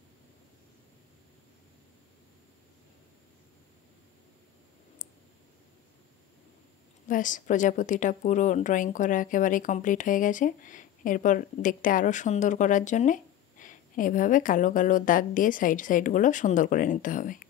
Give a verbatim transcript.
ব্যাস প্রজাপতিটা পুরো ড্রয়িং করা একেবারেই কমপ্লিট হয়ে গেছে। এরপর দেখতে আরও সুন্দর করার জন্যে এইভাবে কালো কালো দাগ দিয়ে সাইড সাইডগুলো সুন্দর করে নিতে হবে।